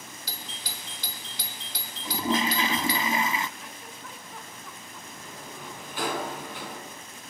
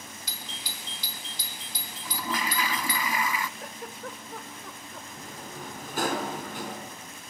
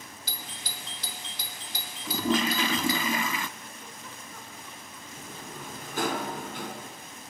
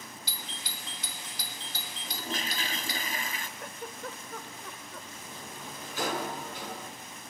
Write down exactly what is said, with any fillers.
(no speech)